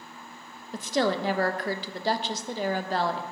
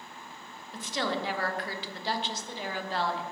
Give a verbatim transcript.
But still it never occurred to the Duchess that Arabella